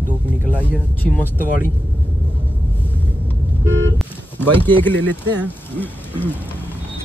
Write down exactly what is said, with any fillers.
धूप निकल आई है अच्छी मस्त वाली। भाई केक ले लेते हैं।